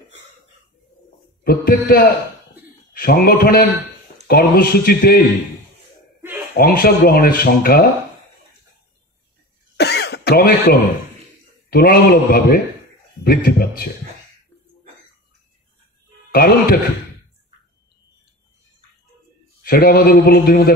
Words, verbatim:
প্রত্যেকটা সংগঠনের কর্মসূচিতেই অংশগ্রহণের সংখ্যা ক্রমে ক্রমে তুলনামূলকভাবে বৃদ্ধি পাচ্ছে। কারণটা কি সেটা আমাদের উপলব্ধির মধ্যে